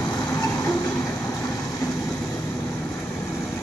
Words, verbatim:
(no speech)